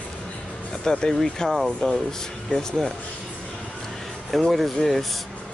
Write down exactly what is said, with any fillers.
I thought they recalled those. Guess not. And what is this?